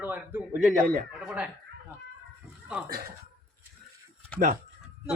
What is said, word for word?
ഇല്ല ഇല്ല